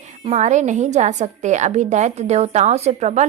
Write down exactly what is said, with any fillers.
मारे नहीं जा सकते। अभी दैत्य देवताओं से प्रबल